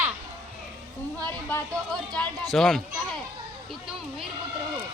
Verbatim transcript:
तुम्हारी बातों और चाल ढाल लगता है कि तुम वीर पुत्र हो।